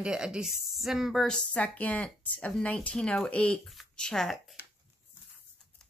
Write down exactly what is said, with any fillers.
a December second of nineteen oh eight check.